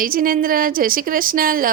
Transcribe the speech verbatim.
Jay Jinendra, Jay Shri Krishna.